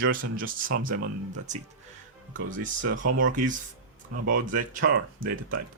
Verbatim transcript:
and just sum them and that's it. Because this uh, homework is about the char data type.